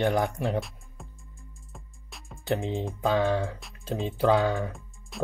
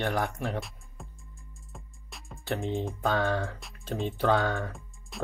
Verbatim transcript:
สัญลักษณ์นะครับจะมีตาจะมีตรา